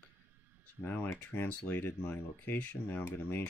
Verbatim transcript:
So now I've translated my location. Now I'm going to make